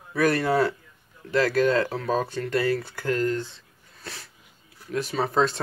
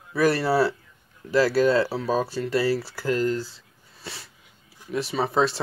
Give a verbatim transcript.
really not that good at unboxing things because this is my first time